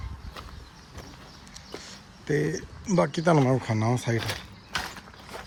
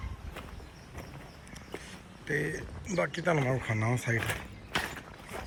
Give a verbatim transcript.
ਤੇ ਬਾਕੀ ਤੁਹਾਨੂੰ ਮੈਂ ਵਿਖਾਉਣਾ ਸਾਈਡ